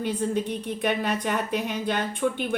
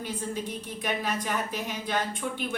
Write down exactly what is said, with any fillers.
अपनी ज़िंदगी की करना चाहते हैं, जहाँ छोटी